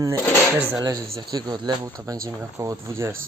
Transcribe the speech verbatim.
Też zależy z jakiego odlewu, to będzie mi około dwadzieścia.